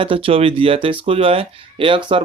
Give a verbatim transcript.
तो चौबीस दिया है, तो इसको जो है ए अक्स और